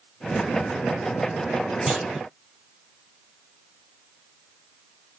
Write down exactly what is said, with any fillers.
(no speech)